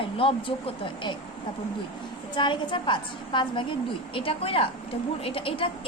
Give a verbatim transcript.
লব যোগ কত এক, তারপর দুই, চার একে চার পাঁচ, পাঁচ ভাগের দুই, এটা কইরা এটা গুণ এটা এটা